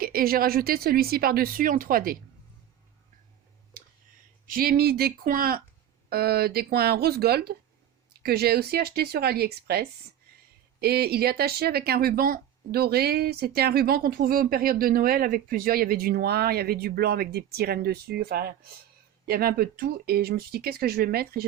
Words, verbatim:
et j'ai rajouté celui-ci par-dessus en trois D. J'y ai mis des coins, euh, des coins rose gold que j'ai aussi acheté sur AliExpress. Et il est attaché avec un ruban doré. C'était un ruban qu'on trouvait aux périodes de Noël avec plusieurs. Il y avait du noir, il y avait du blanc avec des petits rennes dessus. Enfin, il y avait un peu de tout. Et je me suis dit, qu'est-ce que je vais mettre? Et